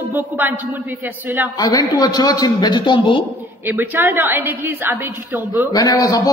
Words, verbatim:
I went to a church in Bejutombu. Et me dans une église à Bejutombu. When I was about